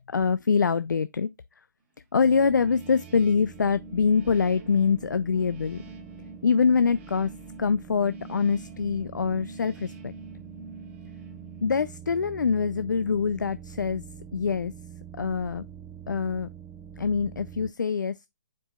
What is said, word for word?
uh, feel outdated. Earlier, there was this belief that being polite means agreeable, even when it costs comfort, honesty, or self respect. There's still an invisible rule that says yes. Uh, uh, I mean, if you say yes